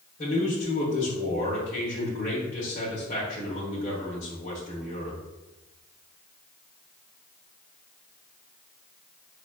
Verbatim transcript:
The news, too, of this war occasioned great dissatisfaction among the governments of Western Europe.